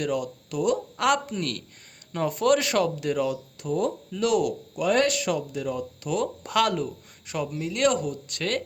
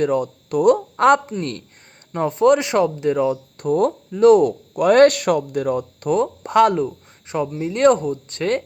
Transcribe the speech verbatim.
অর্থ আপনি, নফর শব্দের অর্থ লোক, কয়েস শব্দের অর্থ ভালো, সব মিলিয়ে হচ্ছে